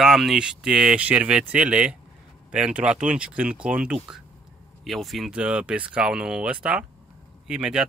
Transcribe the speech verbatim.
Am niște șervețele pentru atunci când conduc. Eu fiind pe scaunul ăsta, imediat